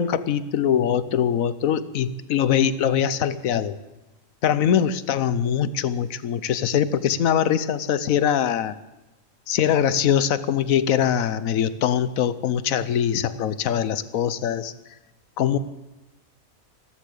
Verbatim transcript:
un capítulo, otro, otro, y lo, ve, lo veía salteado. Pero a mí me gustaba mucho, mucho, mucho esa serie, porque sí me daba risa, o sea, sí era, sí era graciosa, como Jake era medio tonto, como Charlie se aprovechaba de las cosas, como